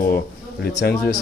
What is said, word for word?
o licencijas